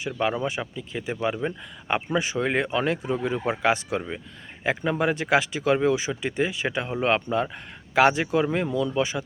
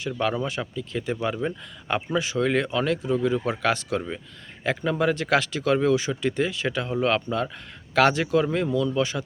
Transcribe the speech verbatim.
বারো মাস আপনি খেতে পারবেন, আপনার শরীরে অনেক রোগের উপর কাজ করবে। এক নম্বরে যে কাজটি করবে ঔষধটিতে সেটা হলো আপনার কাজে কর্মে মন বসাতে